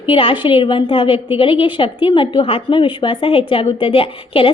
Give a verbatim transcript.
ಈ ರಾಶಿಯಲ್ಲಿರುವಂತಹ ವ್ಯಕ್ತಿಗಳಿಗೆ ಶಕ್ತಿ ಮತ್ತು ಆತ್ಮವಿಶ್ವಾಸ ಹೆಚ್ಚಾಗುತ್ತದೆ. ಕೆಲಸ